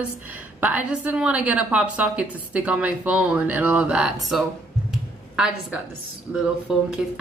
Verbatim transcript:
but I just didn't want to get a pop socket to stick on my phone and all of that, so I just got this little phone case.